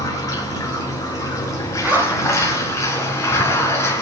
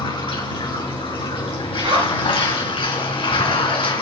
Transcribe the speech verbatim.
(no speech)